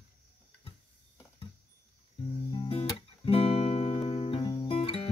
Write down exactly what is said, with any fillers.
(no speech)